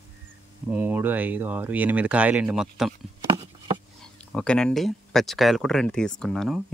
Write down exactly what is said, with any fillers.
మూడు ఐదు ఆరు ఎనిమిది కాయలండి మొత్తం. ఓకేనండి, పచ్చికాయలు కూడా రెండు తీసుకున్నాను.